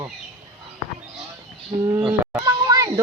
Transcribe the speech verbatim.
Hmm.